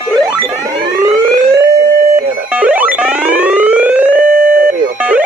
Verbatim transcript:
(no speech)